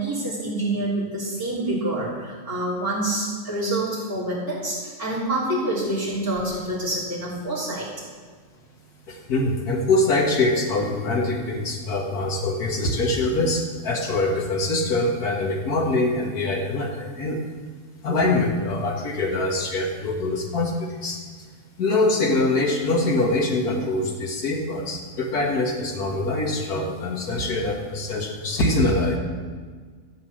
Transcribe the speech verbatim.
piece is engineered with the same rigor. Uh, one's reserved for weapons, and a conflict resolution turns into a discipline of foresight. Hmm. And foresight shapes how humanity plans, uh, plans for existential risk, asteroid defense system, pandemic modeling, and A I in, in alignment uh, are treated as shared global responsibilities. No single nation, no single nation controls these safeguards. Preparedness is normalized rather than sensationalized.